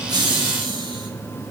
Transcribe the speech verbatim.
(no speech)